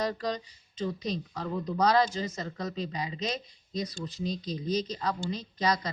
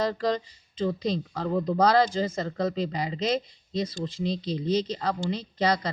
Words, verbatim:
circle to think, और वो दोबारा जो है सर्कल पे बैठ गए ये सोचने के लिए कि अब उन्हें क्या करना